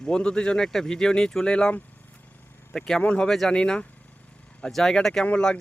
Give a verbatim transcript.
বন্ধুদের জন্য একটা ভিডিও নিয়ে চলে এলাম, তা কেমন হবে জানি না, আর জায়গাটা কেমন লাগছে